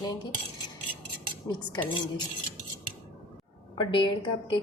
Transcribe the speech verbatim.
लेंगे, मिक्स कर लेंगे और डेढ़ कप के